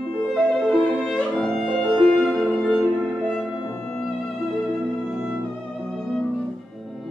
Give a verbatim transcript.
(no speech)